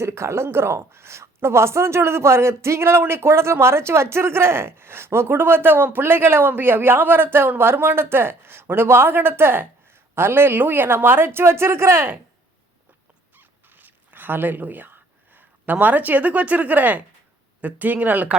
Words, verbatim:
சரி கலங்குறோம். ஆனால் வசனம் சொல்லுது பாருங்கள், தீங்களால் உன்னை குளத்தில் மறைச்சி வச்சிருக்கிறேன். உன் குடும்பத்தை, உன் பிள்ளைகளை, உன் வியாபாரத்தை, உன் வருமானத்தை, உன்னுடைய வாகனத்தை அல்லேலூயா நான் மறைச்சி வச்சிருக்கிறேன். அல்லேலூயா நான் மறைச்சி எதுக்கு வச்சிருக்கிறேன்? இந்த தீங்கு நாள்